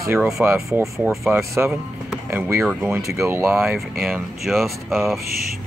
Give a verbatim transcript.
zero five four four five seven, and we are going to go live in just a sh